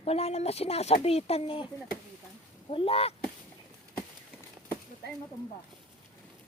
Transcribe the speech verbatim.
Wala naman sinasabitan eh. Wala. Ba't tayo matumba?